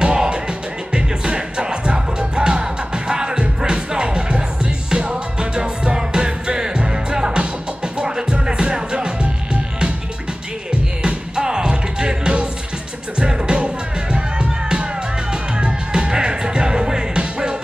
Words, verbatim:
All in your sector, top of the pile, hotter than brimstone. But don't start living. Tell them, party, turn that sound up. Yeah, oh, we get loose to tear the roof. And together we